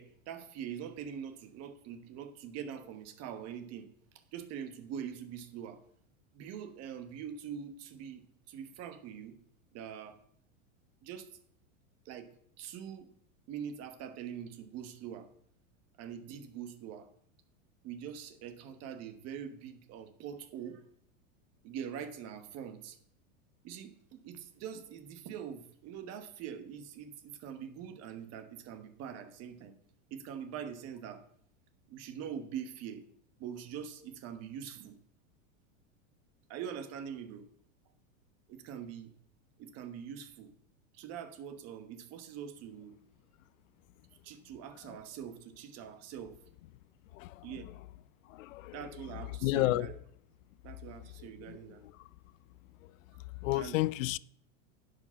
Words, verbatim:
that fear is not telling him not to not to not to get down from his car or anything. Just tell him to go a little bit slower. Be you, um, be you to to be to be frank with you, the just like two minutes after telling him to go slower, and he did go slower, we just encountered a very big um, pothole. You get right in our front. You see, it's just it's the fear of, you know, that fear. It's, it's it can be good and it, it can be bad at the same time. It can be bad in the sense that we should not obey fear, but we should just it can be useful. Are you understanding me, bro? It can be it can be useful. So that's what um it forces us to to, to ask ourselves, to teach ourselves. Yeah, that's what I have to say. Yeah. That's what I have to say regarding that. Well, And thank you.